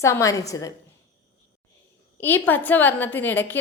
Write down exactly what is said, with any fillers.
സമ്മാനിച്ചത്. ഈ പച്ചവർണ്ണത്തിനിടയ്ക്ക്